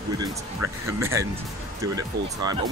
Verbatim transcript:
wouldn't recommend doing it full time.